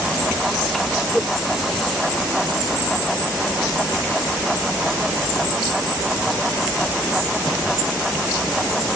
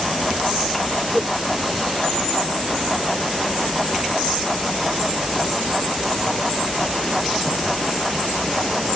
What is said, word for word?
(no speech)